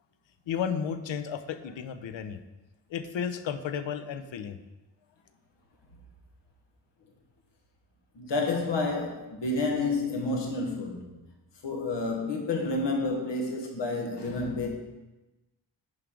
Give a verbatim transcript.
Even mood change after eating a biryani. It feels comfortable and filling. That is why biryani is emotional food. For, uh, people remember places by remember